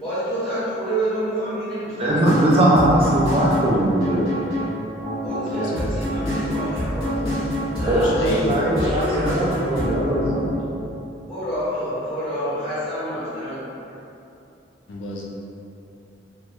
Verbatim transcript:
Stell es mal bitte an, was du sagst. Und jetzt wird sie mal mitkommen. Da steht eigentlich Oder, oder heißt anders, ne? Was?